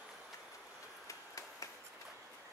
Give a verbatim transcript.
(no speech)